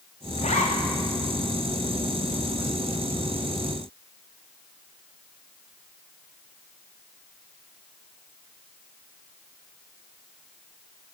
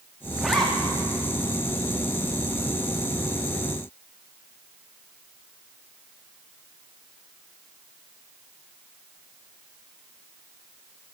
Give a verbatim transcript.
(no speech)